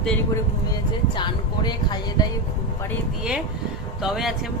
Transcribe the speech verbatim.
দেরি করে ঘুমিয়েছে, চান করে খাইয়ে দাইয়ে ঘুম পাড়িয়ে দিয়ে তবে আছে